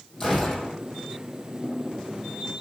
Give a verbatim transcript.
(no speech)